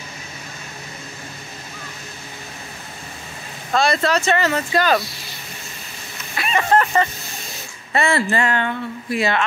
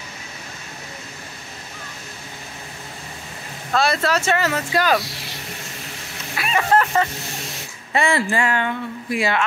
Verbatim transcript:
Oh, it's our turn. Let's go. And now we are